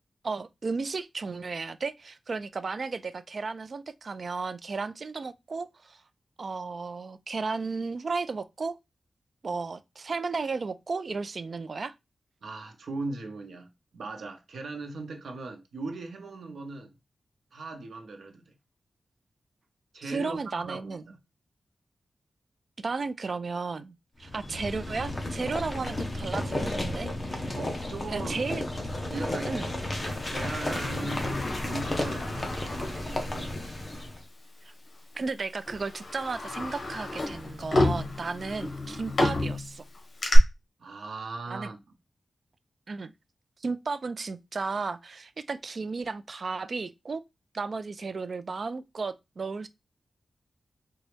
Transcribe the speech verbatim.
어, 음식 종류여야 돼? 그러니까 만약에 내가 계란을 선택하면 계란찜도 먹고, 어, 계란 후라이도 먹고, 뭐, 삶은 달걀도 먹고, 이럴 수 있는 거야? 아, 좋은 질문이야. 맞아. 계란을 선택하면 요리해 먹는 거는 다 네 맘대로 해도 돼. 재료 그러면 하나만 나는, 고르자. 나는 그러면, 아, 재료야? 재료라고 하면 좀 달라지긴 하는데. 그냥 조금 제일, 유연하게 응. 해볼게. 계란이 음식이야. 근데 내가 그걸 듣자마자 생각하게 된 건 나는 김밥이었어. 나는, 아, 응. 김밥은 진짜 일단 김이랑 밥이 있고 나머지 재료를 마음껏 넣을